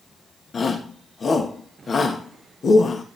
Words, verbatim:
Ah, oh, ah, hua.